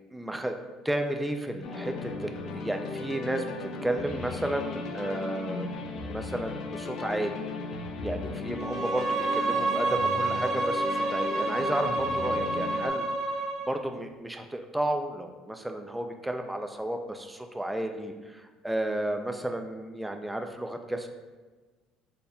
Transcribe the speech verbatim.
ما خ تعمل إيه في الحتة ال يعني في ناس بتتكلم مثلًا آآ، مثلًا بصوت عالي، يعني في هم برضه بيتكلموا بأدب وكل حاجة بس بصوت عالي، أنا عايز أعرف برضه رأيك يعني هل برضه م مش هتقطعه لو مثلًا هو بيتكلم على صواب بس صوته عالي، آآ، مثلًا يعني عارف لغة جسده